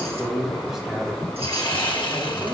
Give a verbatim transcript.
believe it was scattered.